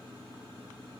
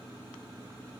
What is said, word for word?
(no speech)